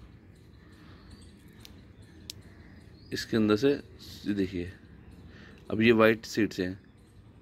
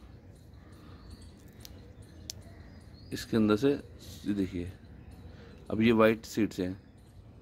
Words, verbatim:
इसके अंदर से देखिए, अब ये वाइट सीड्स हैं,